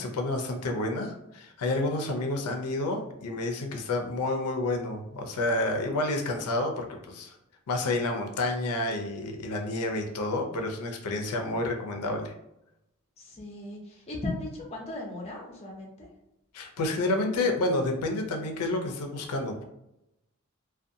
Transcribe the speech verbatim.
Se pone bastante buena. Hay algunos amigos han ido y me dicen que está muy, muy bueno. O sea, igual y es cansado porque pues más ahí en la montaña y, y la nieve y todo, pero es una experiencia muy recomendable. Pues generalmente, bueno, depende también qué es lo que estás buscando.